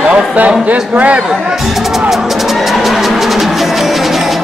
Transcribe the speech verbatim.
Don't stop, just grab it.